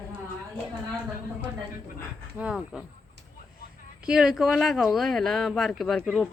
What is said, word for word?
हा का केळी कवा लागाव ग ह्याला बारके बारके रोप